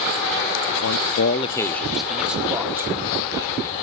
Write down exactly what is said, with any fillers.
on all occasions and sparks.